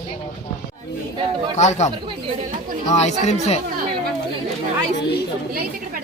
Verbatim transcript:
కాదు కాదు ఐస్ క్రీమ్సే